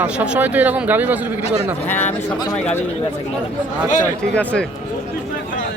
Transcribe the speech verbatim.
সবসময় তো এরকম গাভী বাছুর বিক্রি করেন না? হ্যাঁ, আমি সবসময় গাভী বাছুর কিনি। আচ্ছা, ঠিক আছে।